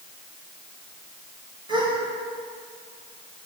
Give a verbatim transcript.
(no speech)